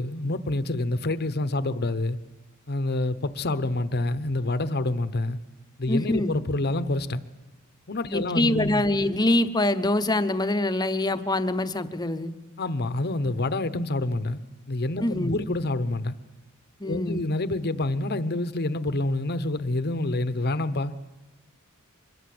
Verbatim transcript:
Note பண்ணி வச்சுருக்கேன். இந்த ஃப்ரைட் ரைஸ்லாம் சாப்பிடக்கூடாது, அந்த பப் சாப்பிட மாட்டேன், இந்த வடை சாப்பிட மாட்டேன், இந்த எண்ணெயில ம்ஹ்ம். போடுற பொருளெல்லாம் குறைச்சிட்டேன். முன்னாடியெல்லாம் இட்லி, வந்து வடை, இட்லி, இப்ப தோசை அந்த மாதிரி நல்லா இடியாப்பம் அந்த மாரி சாப்பிட்டுக்கிறது. ஆமா. அதுவும் அந்த வடை ஐட்டம் சாப்பிட மாட்டேன். இந்த எண்ணெய் பொருள் ம்ஹ்ம். பூரி கூட சாப்பிட மாட்டேன். இது வந்து ம். நெறைய பேர் கேட்பாங்க, "என்னடா இந்த வயசுல எண்ணெய் பொருள்லாம் உனக்கு என்ன சுகர்?" எதுவும் இல்ல. எனக்கு வேணாம்ப்பா.